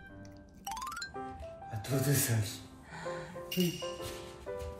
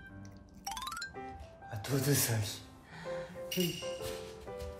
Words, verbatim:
A todos hoje.